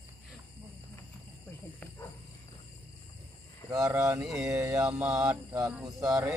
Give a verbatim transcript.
การณียมัตถกุสเร